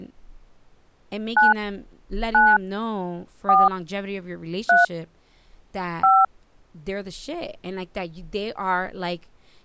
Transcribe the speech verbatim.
and making them, letting them know for the longevity of your relationship that they're the shit, and like that you, they are like,